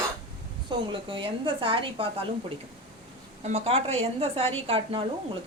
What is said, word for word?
So உங்களுக்கு எந்த சாரீ பார்த்தாலும் பிடிக்கும். நம்ம காட்டுற எந்த சாரீ காட்டினாலும் உங்களுக்கு